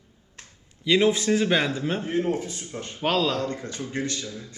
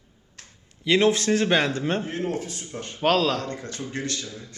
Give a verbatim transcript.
Yeni ofisinizi beğendin mi? Yeni ofis süper. Vallahi. Harika, çok geniş yani.